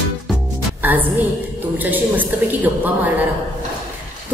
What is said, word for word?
आज मी तुमच्याशी मस्तपैकी गप्पा मारणार आहोत.